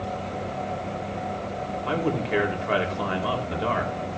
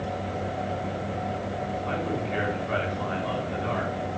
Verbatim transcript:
I wouldn't care to try to climb out in the dark.